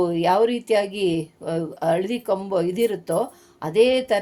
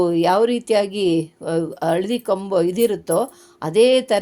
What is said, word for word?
ಯಾವ ರೀತಿಯಾಗಿ ಹಳದಿ ಕಂಬ ಇದಿರುತ್ತೋ ಅದೇ ಥರ